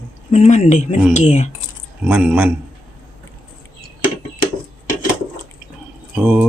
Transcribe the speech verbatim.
มันมันดิมันเกลี่ยมันมันโอ้